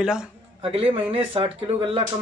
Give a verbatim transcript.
अगले महीने साठ किलो गल्ला कम